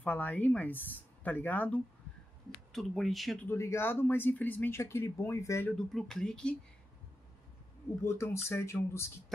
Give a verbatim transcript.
falar aí, mas tá ligado? Tudo bonitinho, tudo ligado, mas infelizmente aquele bom e velho duplo clique. O botão sete é um dos que